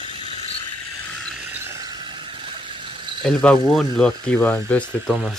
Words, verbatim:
El vagón lo activa en vez de Thomas.